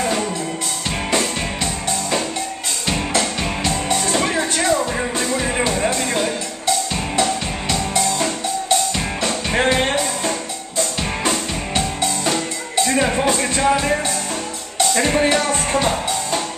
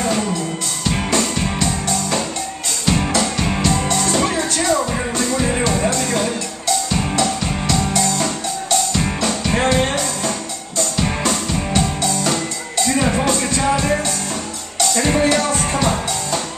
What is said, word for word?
Do that false guitar dance? Anybody else? Come on.